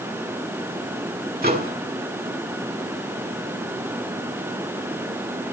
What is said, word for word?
(no speech)